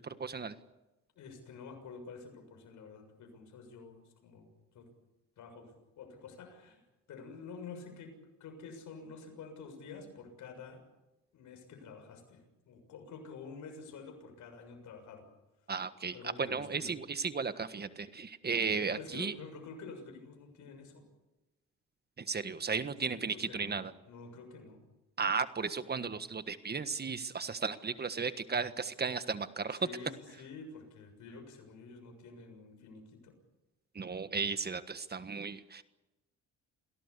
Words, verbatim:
proporcional. Este, no me acuerdo cuál es el proporcional, la verdad, porque como sabes, yo es como yo trabajo otra cosa, pero no, no sé qué, creo que son no sé cuántos días por cada mes que trabajaste. O, creo que un mes de sueldo por cada año trabajado. Ah, ok. Ah, Algo por el bueno, es estilo. igual, es igual acá, fíjate. Eh, Ah, es que lo- pero, Aquí, pero creo que los gringos no tienen eso. en serio, o sea, ellos no tienen No finiquito sé, ni nada. no, creo que no. Ah, por eso cuando los, los despiden, sí, o sea, hasta en las películas se ve que ca- casi caen hasta en bancarrota. Sí, sí, sí, porque digo que según ellos no tienen finiquito. No, ey, ese dato está muy...